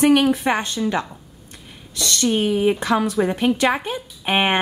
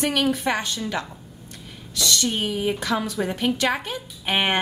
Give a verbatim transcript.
singing fashion doll. She comes with a pink jacket and